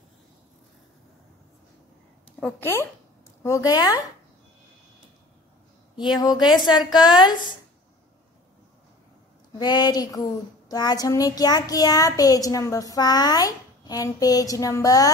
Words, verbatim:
Okay, हो गया। ये हो गए सर्कल्स। Very good. तो आज हमने क्या किया, page number five and page number